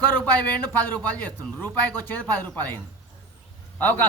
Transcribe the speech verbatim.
ఒక్క రూపాయి వేయండి పది రూపాయలు చేస్తుండ్రు రూపాయికి వచ్చేది పది రూపాయలు అయింది అవకాశం